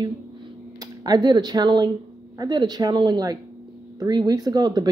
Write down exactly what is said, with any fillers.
I did a channeling. I did a channeling like three weeks ago at the